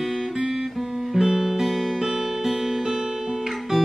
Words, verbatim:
(no speech)